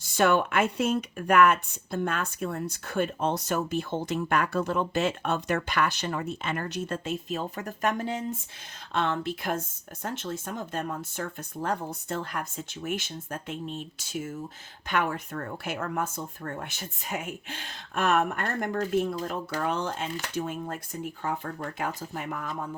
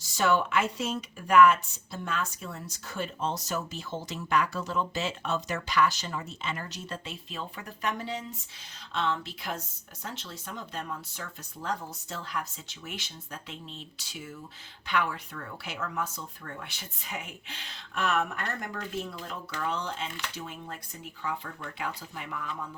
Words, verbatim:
So I think that the masculines could also be holding back a little bit of their passion or the energy that they feel for the feminines, um, because essentially some of them on surface level still have situations that they need to power through, okay, or muscle through, I should say. Um, I remember being a little girl and doing like Cindy Crawford workouts with my mom on the